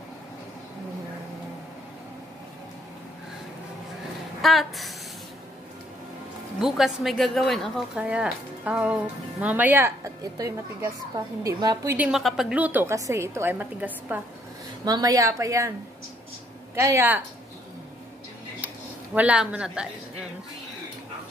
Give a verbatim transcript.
At bukas may gagawin ako kaya oh, mamaya at ito'y matigas pa. Hindi ba pwedeng makapagluto kasi ito ay matigas pa. Mamaya pa yan. Kaya wala muna tayo. Um,